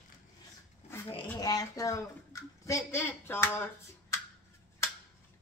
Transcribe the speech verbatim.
Okay, yeah, so fit dentures.